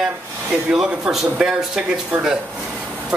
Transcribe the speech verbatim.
If you're looking for some Bears tickets for the